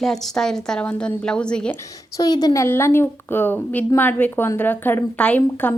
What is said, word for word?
ಹಚ್ತಾ ಇರ್ತಾರೆ ಒಂದೊಂದು ಬ್ಲೌಸಿಗೆ. ಸೊ ಇದನ್ನೆಲ್ಲ ನೀವು ಇದು ಮಾಡಬೇಕು ಅಂದ್ರೆ ಕಡಿಮೆ ಟೈಮ್ ಕಮ್ಮಿ